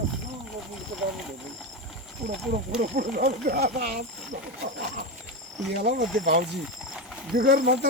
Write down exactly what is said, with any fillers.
पुढं पुढं पुढं पुढं झालं. गेला म्हणते भाऊजी बिगर नंतर